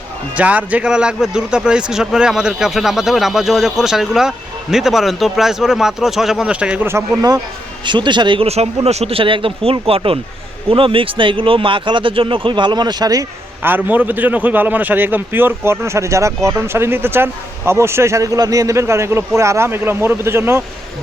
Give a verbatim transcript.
যার যে কালার লাগবে দ্রুত আপনারা স্ক্রিনশট মেরে আমাদের ক্যাপশন নাম্বার থাকবে, নাম্বার যোগাযোগ করে শাড়িগুলো নিতে পারবেন। তো প্রাইস পড়বে মাত্র ছশো পঞ্চাশ টাকা। এগুলো সম্পূর্ণ সুতি শাড়ি, এগুলো সম্পূর্ণ সুতি শাড়ি, একদম ফুল কটন, কোনো মিক্স নেই। এগুলো মা খালাদের জন্য খুবই ভালো মানের শাড়ি আর মুরব্বিদের জন্য খুবই ভালো মানের শাড়ি, একদম পিওর কটন শাড়ি। যারা কটন শাড়ি নিতে চান অবশ্যই শাড়িগুলো নিয়ে নেবেন, কারণ এগুলো পরে আরাম, এগুলো মুরব্বিদের জন্য